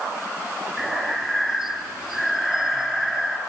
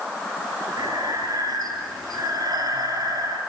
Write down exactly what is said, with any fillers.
(no speech)